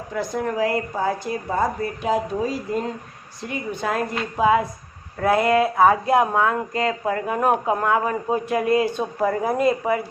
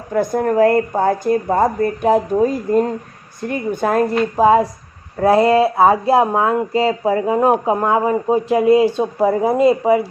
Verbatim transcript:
प्रसन्न भये। पाछे बाप बेटा दोई दिन श्री गोसाई जी पास रहे। आज्ञा मांग के परगनों कमावन को चले। सो परगने पर